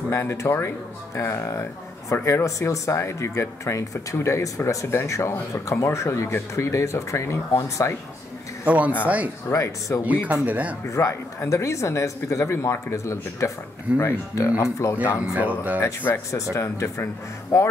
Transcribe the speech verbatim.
Mandatory. Uh, for AeroSeal side, you get trained for two days for residential. For commercial, you get three days of training on site. Oh, on site. Uh, right. So you we come to them. Right. And the reason is because every market is a little bit different, mm-hmm. right? Mm-hmm. Uh, upflow, yeah, downflow, H V A C system, different. Or